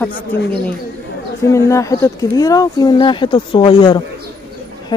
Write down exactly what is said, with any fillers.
ستين جنيه. في منها حتت كبيرة وفي منها حتت صغيرة.